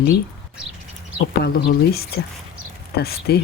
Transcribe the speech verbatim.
опалого листя та стиглих